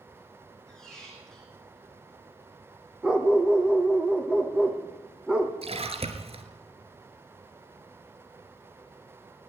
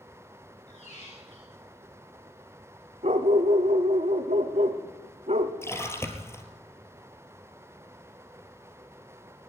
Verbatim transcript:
(no speech)